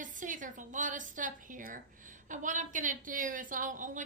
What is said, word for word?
You see there's a lot of stuff here, and what I'm going to do is I'll only